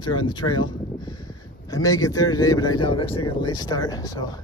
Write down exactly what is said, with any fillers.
They're on the trail. I may get there today, but I doubt it. I got a late start, so